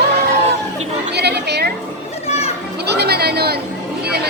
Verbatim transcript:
Nire-repair? Hindi naman ano, hindi naman